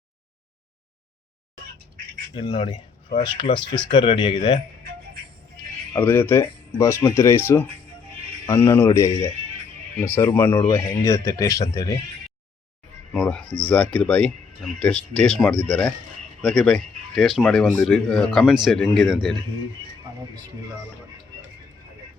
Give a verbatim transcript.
ಇಲ್ಲಿ ನೋಡಿ first class fish curry ರೆಡಿಯಾಗಿದೆ. ಅದರ ಜೊತೆ ಬಾಸ್ಮತಿ ರೈಸು ಅನ್ನನೂ ರೆಡಿಯಾಗಿದೆ. ಇನ್ನು ಸರ್ವ್ ಮಾಡಿ ನೋಡುವ ಹೆಂಗಿರುತ್ತೆ ಟೇಸ್ಟ್ ಅಂತೇಳಿ. ನೋಡು ಜಾಕಿರ್ ಬಾಯಿ ನಮ್ಮ ಟೇಸ್ಟ್ ಟೇಸ್ಟ್ ಮಾಡ್ತಿದ್ದಾರೆ. ಜಾಕಿರ್ ಬಾಯಿ ಟೇಸ್ಟ್ ಮಾಡಿ ಒಂದು ಕಮೆಂಟ್ಸ್ ಹೇಳಿ ಹೆಂಗಿದೆ ಅಂತೇಳಿ.